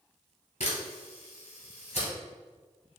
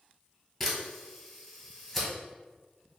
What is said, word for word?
(no speech)